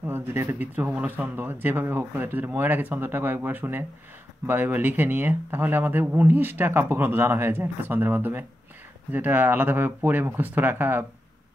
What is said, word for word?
যদি একটা বিদ্রোহমূলক ছন্দ যেভাবে হোক এটা যদি মনে রাখি ছন্দটা কয়েকবার শুনে বা এবার লিখে নিয়ে তাহলে আমাদের উনিশটা কাব্যগ্রন্থ জানা হয়ে যায় একটা ছন্দের মাধ্যমে, যেটা আলাদাভাবে পড়ে মুখস্থ রাখা